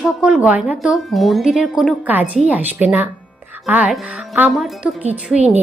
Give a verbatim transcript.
সকল গয়না তো মন্দিরের কোনো কাজেই আসবে না, আর আমার তো কিছুই নেই।